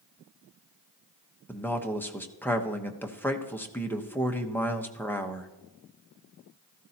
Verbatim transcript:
The Nautilus was traveling at the frightful speed of forty miles per hour.